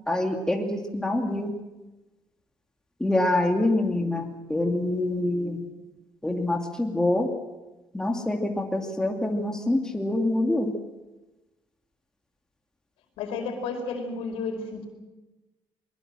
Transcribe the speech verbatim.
Aí ele disse que não viu. E aí, menina, ele, ele mastigou, não sei o que aconteceu, que ele não sentiu e engoliu. Mas aí depois que ele engoliu, ele sentiu